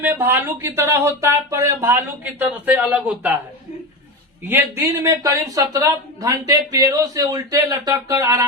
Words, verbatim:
में भालू की तरह होता है पर यह भालू की तरह से अलग होता है। ये दिन में करीब सत्रह घंटे पेड़ों से उल्टे लटक कर आराम